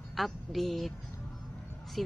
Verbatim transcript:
อัปเดต